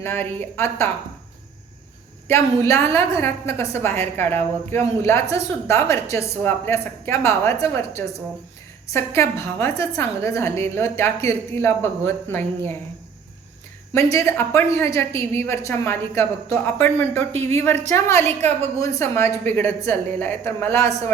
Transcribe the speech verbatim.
नारी आता त्या मुलाला घरातनं कसं बाहेर काढावं किंवा मुलाचं सुद्धा वर्चस्व, आपल्या सख्ख्या भावाचं वर्चस्व, सख्ख्या भावाचं चांगलं झालेलं त्या कीर्तीला बघवत नाही आहे. म्हणजे आपण ह्या ज्या टी व्हीवरच्या मालिका बघतो, आपण म्हणतो टी व्हीवरच्या मालिका बघून समाज बिघडत चाललेला आहे. तर मला असं